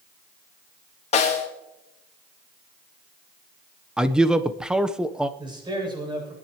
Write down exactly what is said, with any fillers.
I give up a powerful... The stairs will never